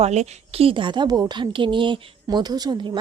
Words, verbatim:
বলে, কি দাদা বৌঠানকে নিয়ে? মধুচন্দ্রিমা